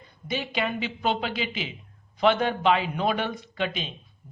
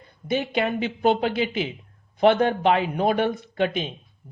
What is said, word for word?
They can be propagated further by nodal cutting.